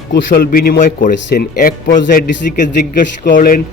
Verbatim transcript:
কুশল বিনিময় করেছেন। এক পর্যায়ে ডিসিকে জিজ্ঞেস করলেন,